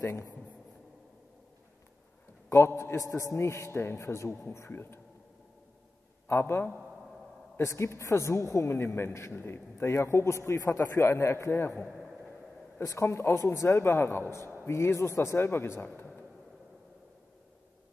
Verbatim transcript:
denken. Gott ist es nicht, der in Versuchung führt. Aber es gibt Versuchungen im Menschenleben. Der Jakobusbrief hat dafür eine Erklärung. Es kommt aus uns selber heraus, wie Jesus das selber gesagt hat.